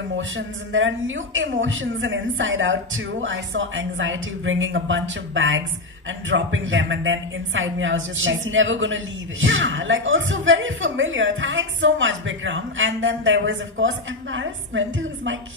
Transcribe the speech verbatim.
emotions, and there are new emotions in Inside Out too. I saw anxiety bringing a bunch of bags and dropping them, and then inside me I was just She's like, she's never gonna leave it. Yeah, like also very familiar. Thanks so much, Bikram. And then there was of course embarrassment, who's my